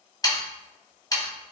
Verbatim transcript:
(no speech)